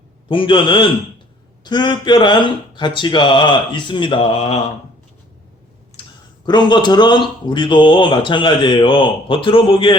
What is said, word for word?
동전은 특별한 가치가 있습니다. 그런 것처럼 우리도 마찬가지예요. 겉으로 보기에